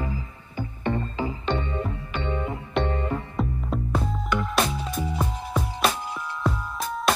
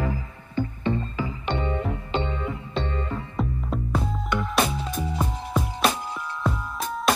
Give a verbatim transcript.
(no speech)